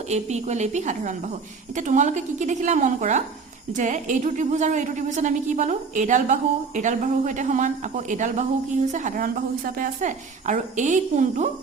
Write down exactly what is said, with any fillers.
AP equal AP সাধাৰণ বাহু এতিয়া তোমালোকে কি কি দেখিলা মন কৰা যে এইটো ত্ৰিভুজ আৰু এইটো ত্ৰিভুজত আমি কি পালো এডাল বাহু এডাল বাহুৰ সৈতে সমান আকৌ এডাল বাহু কি হৈছে সাধাৰণ বাহু হিচাপে আছে আৰু এই কোণটো